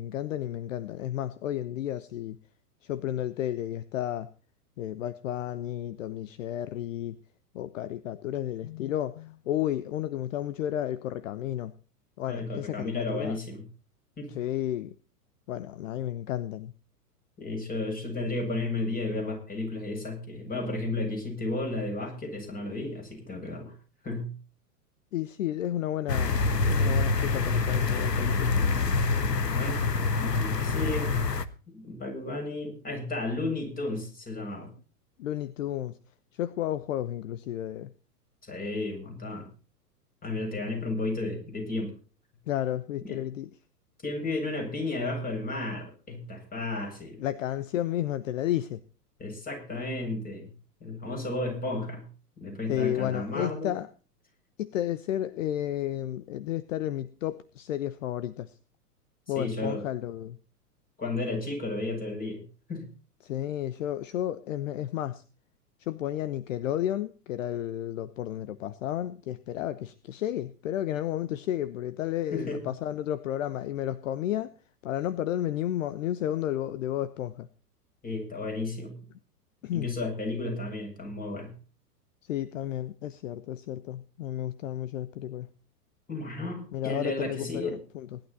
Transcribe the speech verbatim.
Me encantan y me encantan. Es más, hoy en día si yo prendo el tele y está eh, Bugs Bunny, Tom y Jerry o caricaturas del estilo, uy, uno que me gustaba mucho era El Correcamino. Bueno, El esa Correcamino era caricatura, buenísimo. sí, bueno, a mí me encantan. Y yo, yo tendría que ponerme el día y ver las películas esas que. Bueno, por ejemplo, la que dijiste vos, la de básquet, esa no la vi, así que tengo que verla. Y sí, es una buena, es una buena excusa para ponerse a ver películas. Sí, Bug Bunny. Ahí está, Looney Tunes se llamaba. Looney Tunes. Yo he jugado juegos inclusive. Sí, un montón. Ay, mira, te gané por un poquito de, de tiempo. Claro, viste lo que Bien. te dije. ¿Quién vive en una piña debajo del mar? Esta es fácil. La canción misma te la dice. Exactamente. El famoso Bob Esponja. Después está Sí, el bueno, Calamardo. esta, esta debe ser, eh, debe estar en mi top series favoritas. Bob Sí, Esponja, yo lo... cuando era chico lo veía todo el día. Sí, yo, yo, es, es más, yo ponía Nickelodeon, que era el do- por donde lo pasaban, y esperaba que, que llegue, esperaba que en algún momento llegue, porque tal vez lo pasaban en otros programas, y me los comía para no perderme ni un, mo- ni un segundo de, Bo- de Bob Esponja. Sí, está buenísimo. Incluso las películas también están muy buenas. Sí, también, es cierto, es cierto. A mí me gustaban mucho las películas. Bueno, Mira, ¿quieres ahora leer te la que recuperé unos sigue? puntos.